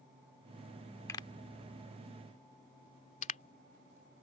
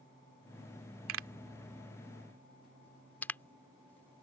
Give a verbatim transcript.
(no speech)